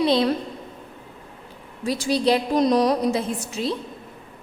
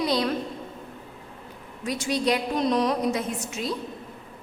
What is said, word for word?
name which we get to know in the history